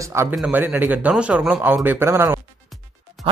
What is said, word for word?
அப்படின்ற மாதிரி நடிகர் தனுஷ் அவர்களும் அவருடைய பிறந்தநாள்